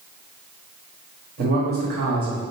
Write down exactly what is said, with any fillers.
Then what was the cause of